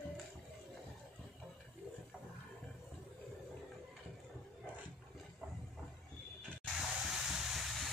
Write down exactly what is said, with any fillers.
(no speech)